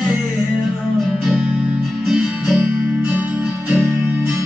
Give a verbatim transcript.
(no speech)